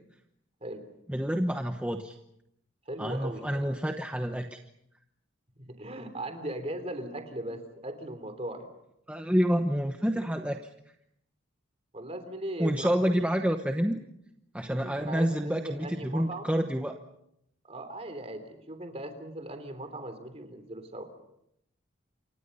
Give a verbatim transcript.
حلو. من الاربع انا فاضي. حلو انا قوي. انا منفتح على الاكل. عندي اجازة للاكل، بس اكل ومطاعم. ايوه منفتح على الاكل. والله يا زميلي وان شاء الله اجيب براحتك. عجله فاهمني، عشان شوف انت عايز انزل بقى تنزل كميه انهي الدهون مطعم. كارديو بقى. اه عادي عادي، شوف انت عايز تنزل انهي مطعم يا زميلي وننزله سوا.